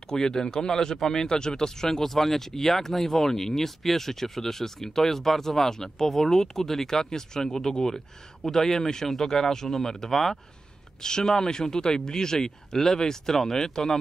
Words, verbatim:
jeden. Należy pamiętać, żeby to sprzęgło zwalniać jak najwolniej, nie spieszyć się przede wszystkim, to jest bardzo ważne. Powolutku, delikatnie sprzęgło do góry. Udajemy się do garażu numer dwa, trzymamy się tutaj bliżej lewej strony, to nam